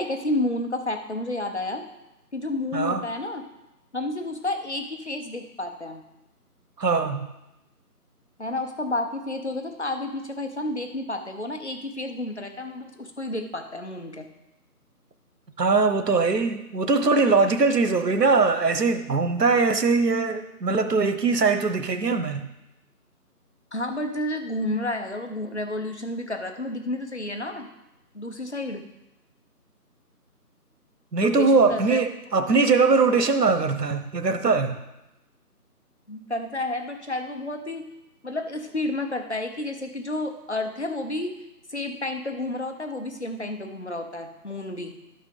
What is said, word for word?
एक ऐसी मून का फैक्ट है, मुझे याद आया कि जो मून हाँ होता है ना, हम सिर्फ उसका एक ही फेस देख पाते हैं, हाँ है ना, उसका बाकी फेस होता है तो आगे पीछे का हिस्सा हम देख नहीं पाते, वो ना एक ही फेस घूमता रहता है, हम बस उसको ही देख पाते हैं मून के। हाँ, वो तो है ही। वो तो थोड़ी लॉजिकल चीज हो गई ना। ऐसे घूमता है ऐसे ही है, मतलब तो एक ही साइड तो दिखेगी हमें। हाँ बट जैसे घूम रहा है, अगर वो रेवोल्यूशन भी कर रहा है तो मैं दिखनी तो सही है ना दूसरी साइड, नहीं तो वो रोटेशन कर अपनी रहा है। अपनी जगह पे रोटेशन कहाँ करता है, ये करता है। करता है बट शायद वो बहुत ही मतलब स्पीड में करता है कि जैसे कि जो अर्थ है वो भी सेम टाइम पे घूम रहा होता है, वो भी सेम टाइम पे घूम रहा होता है, मून भी।